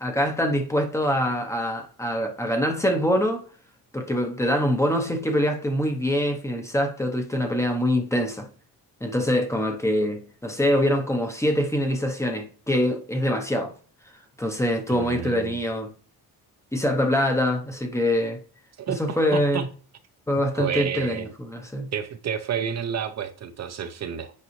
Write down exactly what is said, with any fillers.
acá están dispuestos a, a- a- a ganarse el bono porque te dan un bono si es que peleaste muy bien, finalizaste o tuviste una pelea muy intensa. Entonces, como que, no sé, hubieron como siete finalizaciones, que es demasiado. Entonces, estuvo muy Mm. entretenido, hice harta plata, así que eso fue, fue bastante entretenido. Fue, no sé. Te, te fue bien en la apuesta entonces el fin de.